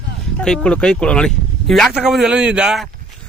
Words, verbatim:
ಕೈ ಕೊಡು ಕೈ ಕೊಡು ನೋಡಿ. ನೀವು ಯಾಕೆ ತಗೊಬೋದು ಎಲ್ಲ ನೀನು